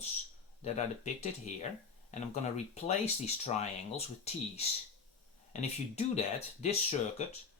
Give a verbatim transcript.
that are depicted here, and I'm going to replace these triangles with T's. And if you do that, this circuit